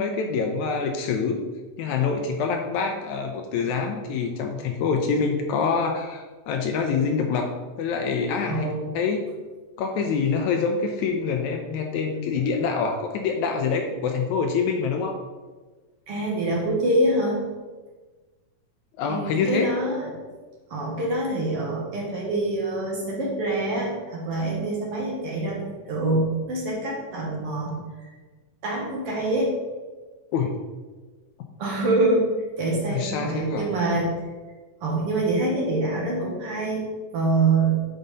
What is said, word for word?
Với cái điểm, ờ, lịch sử như Hà Nội thì có Lăng Bác, ờ, Quốc Tử Giám, thì trong thành phố Hồ Chí Minh có, ờ, chị nói gì Dinh Độc Lập, với lại à hình thấy có cái gì nó hơi giống cái phim gần đây em nghe tên cái gì địa đạo à, có cái địa đạo gì đấy của thành phố Hồ Chí Minh mà đúng không? Đó, hình như thế. Ui, ui xa thế cơ à? Nhưng mà chị thấy cái địa đạo đó cũng hay. Ờ,